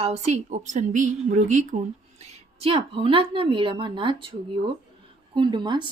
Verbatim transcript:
આવશે option B મૃગી કુંડ, જ્યાં ભવનાથના મેળામાં નાથ જોગીઓ કુંડમાં